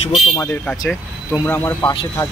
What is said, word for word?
তোমাদের কাছে, তোমরা আমার পাশে থাকবে।